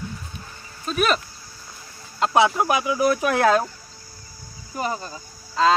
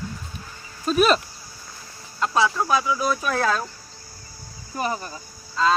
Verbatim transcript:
શું થયું? આ પાત્રો પાત્રો ડોહો ચોહી આવ્યો? શું હા કાકા?